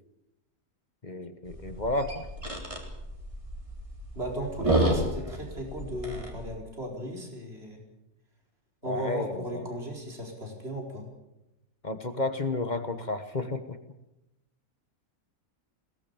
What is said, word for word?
Et, et, et voilà, quoi. Bah, dans tous les cas, c'était très très cool de, de parler avec toi, Brice, et on va voir Ouais, pour les congés si ça se passe bien ou pas. en tout cas, tu me le raconteras.